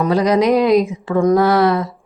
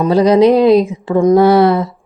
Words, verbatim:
మామూలుగానే ఇప్పుడున్న